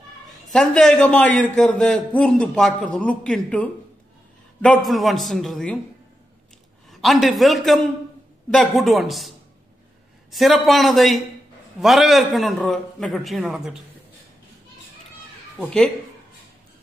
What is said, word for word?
சந்தேகமாக இருக்கிறத கூர்ந்து பார்க்கறது, look into doubtful ஒன்ஸ்ன்றதையும், and welcome the good once, சிறப்பானதை வரவேற்கணுன்ற நிகழ்ச்சியும் நடந்துட்டு இருக்கு. ஓகே.